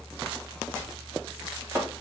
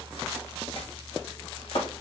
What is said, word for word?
(no speech)